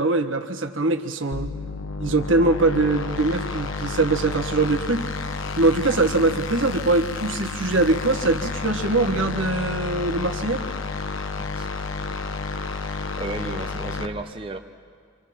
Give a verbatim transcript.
Ah ouais, mais après, certains mecs, ils sont. Ils ont tellement pas de, de meufs qui, qui s'abaissent à faire ce genre de trucs. Mais en tout cas, ça ça m'a fait plaisir de parler de tous ces sujets avec toi. Ça te dit, tu viens chez moi, on regarde euh, les Marseillais? Ah ouais, on se met les Marseillais alors.